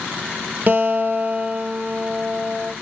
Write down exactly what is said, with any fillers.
(no speech)